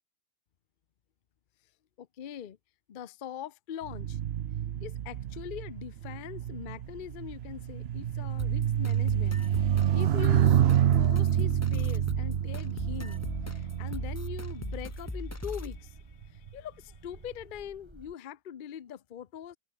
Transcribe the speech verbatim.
Okay, the soft launch is actually a defense mechanism, you can say. It's a risk management. If you post his face and tag him and then you break up in two weeks, you look stupid at the end. You have to delete the photos